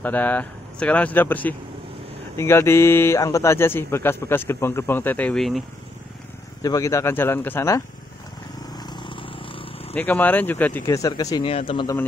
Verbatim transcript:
Tada, sekarang sudah bersih. Tinggal diangkut aja sih bekas-bekas gerbang-gerbang T T W ini. Coba kita akan jalan ke sana. Ini kemarin juga digeser ke sini ya teman-teman.